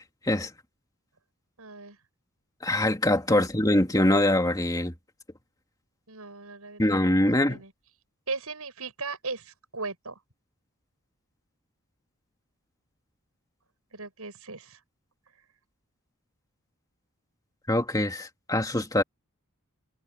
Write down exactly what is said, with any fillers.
Es A ver, ah, el catorce, el veintiuno de abril. no, la verdad que No, tampoco sé hombre. quién es. ¿Qué significa escueto? Creo que es eso. Creo que es asustado.